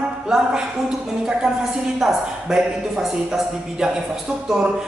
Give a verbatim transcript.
langkah untuk meningkatkan fasilitas, baik itu fasilitas di bidang infrastruktur